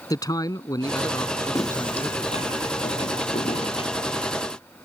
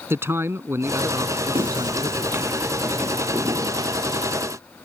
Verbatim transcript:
The time when the other officers